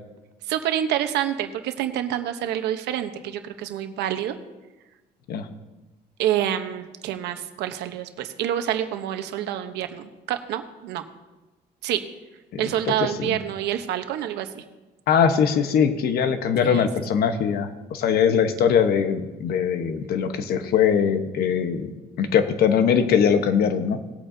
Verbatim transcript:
Súper interesante porque está intentando hacer algo diferente, que yo creo que es muy válido. Ya. Em, ¿qué más? ¿Cuál salió después? Y luego salió como El Soldado de Invierno. Ca- ¿No? No. Sí, El Eh, creo Soldado que de sí. Invierno y El Falcon, algo así. Ah, sí, sí, sí, que ya le cambiaron al Eso. personaje ya. O sea, ya es la historia de, de, de lo que se fue eh, el Capitán América, ya lo cambiaron, ¿no?